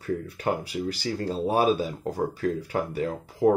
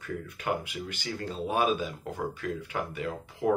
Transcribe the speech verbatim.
period of time. So you're receiving a lot of them over a period of time. They are poured